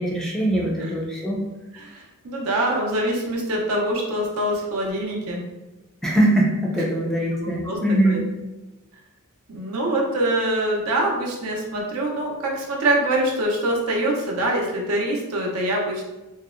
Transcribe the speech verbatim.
решение, вот это вот всё. Ну да, в зависимости от того, что осталось в холодильнике. От этого зависит, да? Вопрос такой. Мгм. Ну вот, э, да, обычно я смотрю, ну, как смотря, говорю, что что остаётся, да. Если это рис, то это я обычно